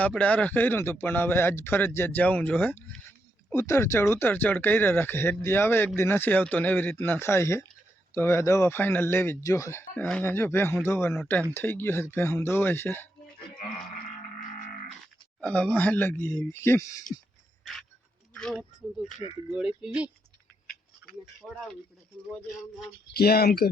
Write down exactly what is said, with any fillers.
આપણે આરે કર્યું હતું પણ હવે આજ ફરજિયાત જવું જો હે ઉતર ચડ ઉતર ચડ કરી રાખે એક દી આવે એક દી નથી આવતો ને એવી રીતના થાય છે તો હવે આ દવા ફાઇનલ લેવી જ જોશે અહીંયા જો ભેહું ધોવાનો ટાઈમ થઈ ગયો છે ભેહું ધોવાય છે આ વાહે લગી એવી કેમ ગોળી પીવી અને ખોડાવવી પડે મોજે આમ ક્યાં આમ